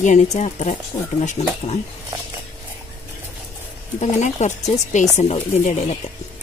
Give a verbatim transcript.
എണിച്ചാൽ അത്ര കൂട്ടും കഷ്ണം വെക്കണം. അപ്പം അങ്ങനെ കുറച്ച് സ്പേസ് ഉണ്ടാവും ഇതിൻ്റെ ഇടയിലൊക്കെ.